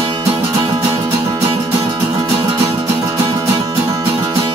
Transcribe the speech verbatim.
(no speech)